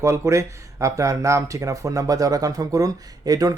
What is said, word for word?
Call করে আপনার নাম ঠিকানা ফোন নাম্বার দেওয়া কনফার্ম করুন। এই ডোন্ট